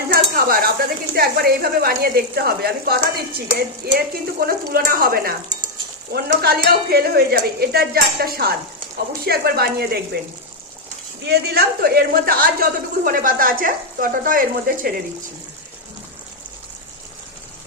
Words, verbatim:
ঝাল খাবার আপনাদের কিন্তু একবার এইভাবে বানিয়ে দেখতে হবে। আমি কথা দিচ্ছি এর কিন্তু কোনো তুলনা হবে না, অন্য কালিয়াও ফেল হয়ে যাবে। এটার যা একটা স্বাদ, অবশ্যই একবার বানিয়ে দেখবেন। দিয়ে দিলাম তো এর মধ্যে আর যতটুকু ধনে পাতা আছে ততটাও এর মধ্যে ছেড়ে দিচ্ছি।